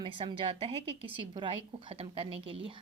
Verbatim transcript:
हमें समझाता है कि किसी बुराई को ख़त्म करने के लिए